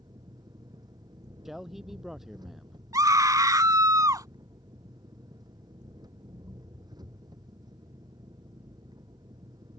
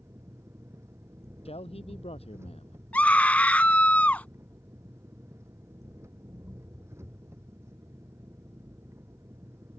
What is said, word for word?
Shall he be brought here, ma'am?